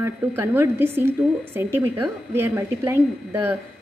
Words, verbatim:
Uh, to convert this into centimeter, we are multiplying the